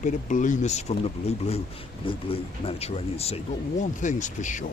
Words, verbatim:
bit of blueness from the blue, blue, blue, blue Mediterranean Sea. But one thing's for sure.